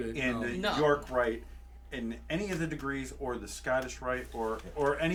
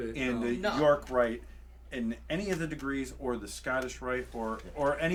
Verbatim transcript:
in no. the no. York Rite, in any of the degrees, or the Scottish Rite, or or any